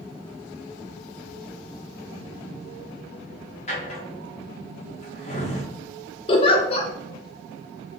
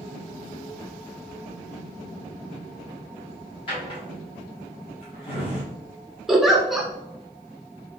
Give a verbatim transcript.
(no speech)